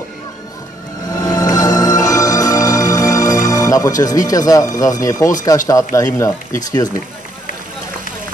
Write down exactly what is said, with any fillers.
Na počest vítěza zaznie polská štátna hymna. Excuse me.